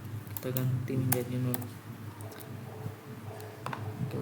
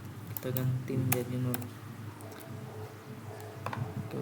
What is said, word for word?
kita ganti menjadi nol.